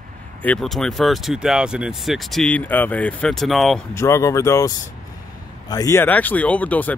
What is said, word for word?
April twenty-first, two thousand sixteen, of a fentanyl drug overdose. Uh, he had actually overdosed, I